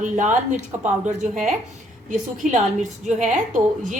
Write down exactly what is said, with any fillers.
लाल मिर्च का पाउडर जो है, ये सूखी लाल मिर्च जो है, तो ये